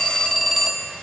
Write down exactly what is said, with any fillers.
(no speech)